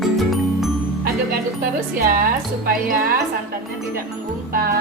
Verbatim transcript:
Aduk-aduk terus ya supaya santannya tidak menggumpal.